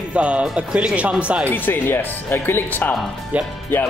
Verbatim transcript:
Uh, acrylic Train. chum size. Keychain, yes. Acrylic chum. Yep. Yeah.